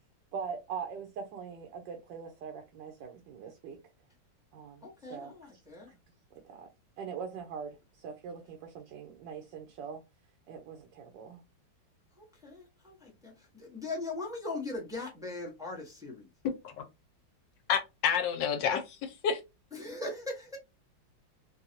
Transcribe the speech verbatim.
But uh, it was definitely a good playlist that I recognized everything this week. Um, okay, so I like that. Like that. And it wasn't hard. So if you're looking for something nice and chill, it wasn't terrible. Okay, I like that. Danielle, when we gonna get a Gap Band artist series? I, I don't know, John.